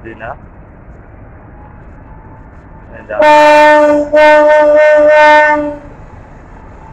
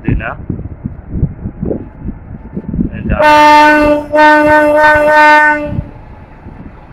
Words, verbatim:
dinner. And uh,